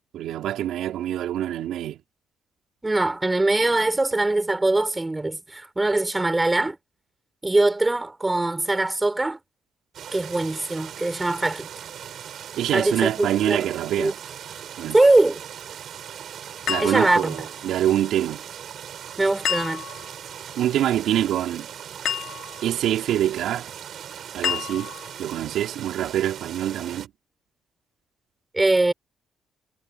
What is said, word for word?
porque capaz que me había comido alguno en el medio. No, en el medio de eso solamente sacó dos singles. Uno que se llama Lala y otro con Sara Soca, que es buenísimo, que se llama Fuck It. Ella es una española que rapea. Bueno, sí, la ella va a conozco cantar. de algún tema. Me gusta también. Un tema que tiene con S F D K, algo así. ¿Lo conoces? Un rapero español también. Eh,